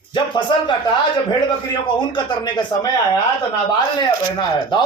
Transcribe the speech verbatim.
जब फसल कटा, जब भेड़ बकरियों को ऊन कतरने का समय आया तो नाबाल ने